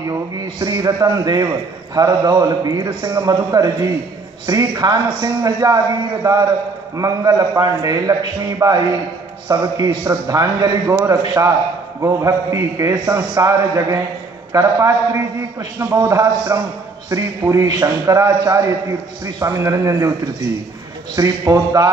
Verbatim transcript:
योगी श्री रतन देव हरदौल वीर सिंह मधुकर जी, श्री खान सिंह जागीरदार मंगल पांडे लक्ष्मीबाई, सबकी श्रद्धांजलि गो रक्षा गो भक्ति के संस्कार जगें। करपात्री जी कृष्ण बौद्धाश्रम, श्री पुरी शंकराचार्य तीर्थ श्री स्वामी निरंजन देव तीर्थ जी, श्री पोद्दार